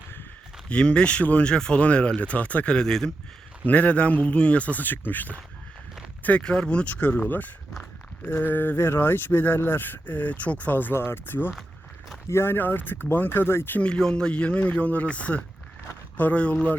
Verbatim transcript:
yirmi beş yıl önce falan herhalde Tahtakale'deydim. Nereden bulduğun yasası çıkmıştı. Tekrar bunu çıkarıyorlar. Ee, ve raiç bedeller e, çok fazla artıyor. Yani artık bankada iki milyonla yirmi milyon arası para yollar